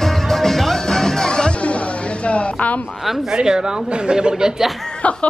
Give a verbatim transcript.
Um, I'm scared. I don't think I'm gonna be able to get down.